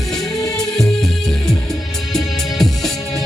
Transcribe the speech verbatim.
(no speech)